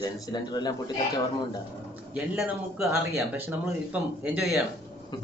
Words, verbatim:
Cylinder എല്ലാം പൊട്ടിത്തെറിച്ച ഓർമ്മ ഉണ്ടാ? എല്ലാം നമുക്ക് അറിയാം, പക്ഷെ നമ്മൾ ഇപ്പം എൻജോയ് ചെയ്യണം.